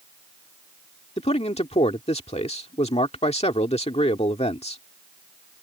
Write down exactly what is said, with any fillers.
The putting into port at this place was marked by several disagreeable events.